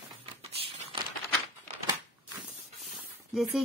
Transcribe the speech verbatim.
जैसे